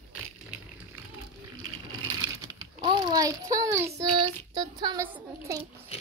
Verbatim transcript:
Alright, Thomas, uh, the Thomas tank.